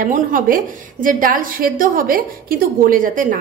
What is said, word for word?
এমন হবে যে ডাল সেদ্ধ হবে কিন্তু গলে যাতে না